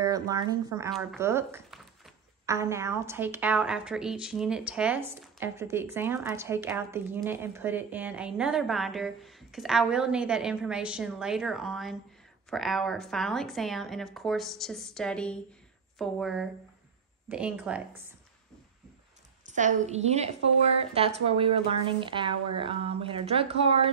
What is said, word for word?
We're learning from our book. I now take out, after each unit test, after the exam, I take out the unit and put it in another binder because I will need that information later on for our final exam and of course to study for the N C L E X. So unit four, that's where we were learning our, um, we had our drug cards.